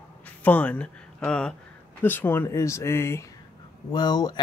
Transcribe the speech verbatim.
fun. Uh, this one is a well